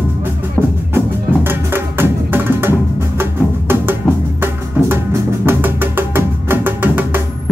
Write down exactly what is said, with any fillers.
(no speech)